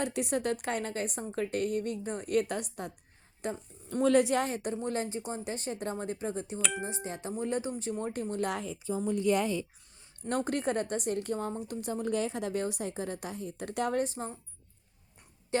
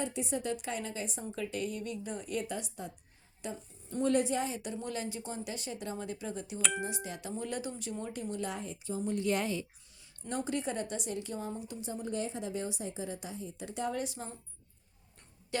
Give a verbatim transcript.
वरती सतत काही ना काही संकटे हे विघ्न येत असतात. तर मुलं जे आहेत तर मुलांची कोणत्याच क्षेत्रामध्ये प्रगती होत नसते. आता मुलं तुमची मोठी मुलं आहेत किंवा मुलगी आहे नोकरी करत असेल किंवा मग तुमचा मुलगा एखादा व्यवसाय करत आहे तर त्यावेळेस मग त्या